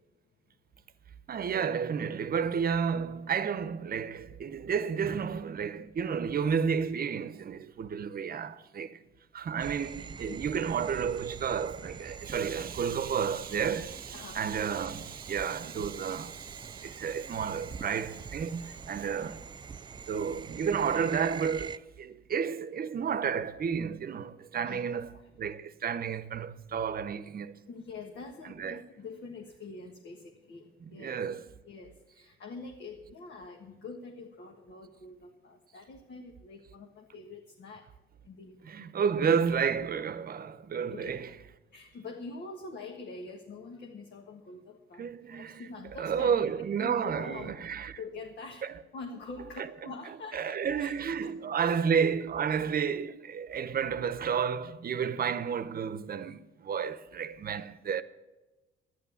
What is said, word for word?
Ah, yeah, definitely. But yeah, I don't like it, there's there's no like you know you miss the experience in these food delivery apps. Like, I mean, you can order a puchkas like uh, sorry, uh, golgappas there, and uh, yeah, those uh, it's a small fried thing, and uh, so you can order that, but it, it's it's not that experience, you know, standing in a like standing in front of a stall and eating it, Yes, that's a and uh, dif- different experience, basically. Yes, yes. yes. I mean, like, it, yeah, good that you brought about Golgappas. That is my like one of my favorite snack in the evening. Oh, girls like Golgappas, don't they? But you also like it, I guess. No one can miss out on Golgappa. That's that's why we Oh, are no. meeting now to get that one Golgappa. Honestly, honestly, in front of a stall, you will find more girls than boys, like men there.